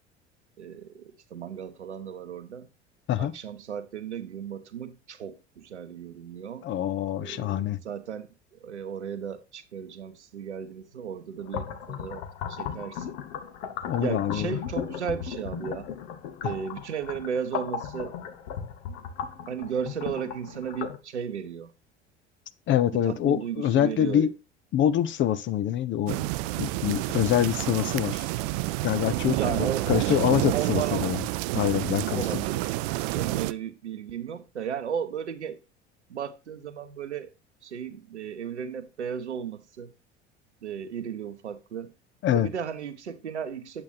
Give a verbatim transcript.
Ee, işte mangal falan da var orada. Aha. Akşam saatlerinde gün batımı çok güzel görünüyor. Oo, Ee, şahane. zaten e, oraya da çıkaracağım sizi geldiğinizde. Orada da bir fotoğraf çekersin. Olur Ya abi, olur. şey çok güzel bir şey abi ya. Ee, bütün evlerin beyaz olması hani görsel olarak insana bir şey veriyor. Evet, Bir evet. tatmin O duygusu özellikle veriyor. bir Bodrum sıvası mıydı? Neydi o? Bir özel bir sıvası var. Galiba çok Ya o, karıştırıyor. Alaçatı o sıvası bana galiba. Aynen, ben karıştırdım. olabilir. Benim öyle bir bilgim yok da yani o böyle ge- baktığın zaman böyle şey e, evlerin hep beyaz olması e, irili ufaklı. E bir Evet. de hani yüksek bina yüksek